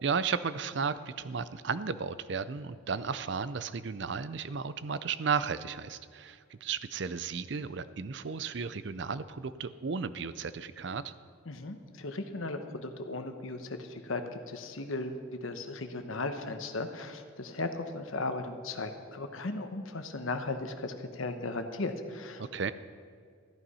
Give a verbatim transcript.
Ja, ich habe mal gefragt, wie Tomaten angebaut werden und dann erfahren, dass regional nicht immer automatisch nachhaltig heißt. Gibt es spezielle Siegel oder Infos für regionale Produkte ohne Biozertifikat? Mhm. Für regionale Produkte ohne Biozertifikat gibt es Siegel wie das Regionalfenster, das Herkunft und Verarbeitung zeigt, aber keine umfassenden Nachhaltigkeitskriterien garantiert. Okay.